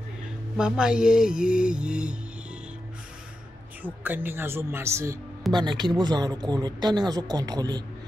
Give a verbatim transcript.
Mama ye ye ye. You can ngazo masse. Bana kini bozo alcool. Tani ngazo contrôler.